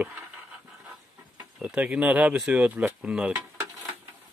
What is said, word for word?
Ötekiler hepsi öldüler bunları.